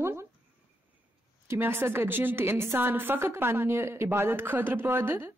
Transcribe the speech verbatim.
कि मैं हसा कर जिन ते इंसान फकत पानी इबादत खतर पैदा